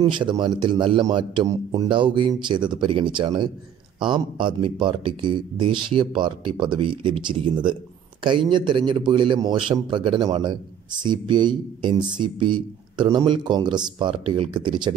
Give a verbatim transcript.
ശതമാനത്തിൽ നല്ല മാറ്റം ഉണ്ടാവുകയും ചെയ്തത് പരിഗണിച്ചാണ് ആം ആദ്മി പാർട്ടിക്ക് ദേശീയ പാർട്ടി പദവി ലഭിച്ചിരിക്കുന്നത്. കഴിഞ്ഞ തെരഞ്ഞെടുപ്പുകളിലെ മോശം പ്രകടനമാണ് C P I, N C P, Trinamool Congress പാർട്ടികൾക്ക് തിരിച്ചടി.